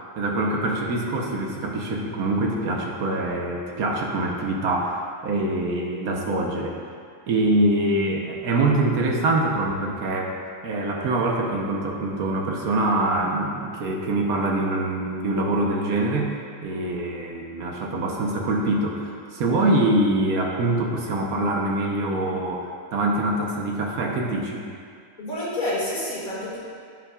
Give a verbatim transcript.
E da quello che percepisco si, si capisce che comunque ti piace, que- ti piace come attività eh, da svolgere. E è molto interessante proprio perché è la prima volta che incontro appunto una persona che, che mi parla di un, di un lavoro del genere e mi ha lasciato abbastanza colpito. Se vuoi, appunto, possiamo parlarne meglio davanti a una tazza di caffè, che dici? Volentieri, sì, sì, tanto